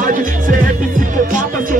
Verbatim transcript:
C é psicopata, sou